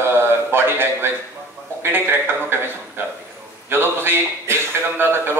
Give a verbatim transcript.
Body language किहड़े character नूं किवें suit करदी है। जदों तुसीं इस फिल्म दा तां चलो